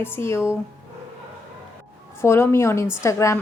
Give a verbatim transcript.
See you. Follow me on Instagram